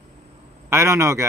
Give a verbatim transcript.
I don't know, guys.